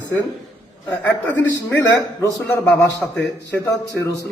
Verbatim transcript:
একটা জিনিস মিলে রসুলের বাবার সাথে, সেটা হচ্ছে রসুল